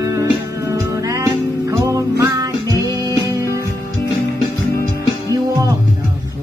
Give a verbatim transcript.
(no speech)